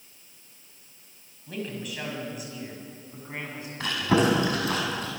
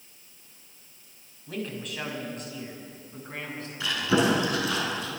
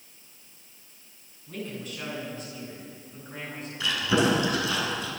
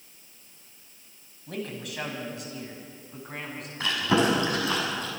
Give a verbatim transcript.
Lincoln was shouting in his ear, but Grant was...